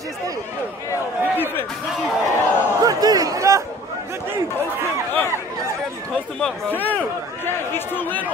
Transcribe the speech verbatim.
Just stay. Good defense. Good defense. Good defense, nigga. Good defense. Post him up. Post him up, bro. Chill. He's too little.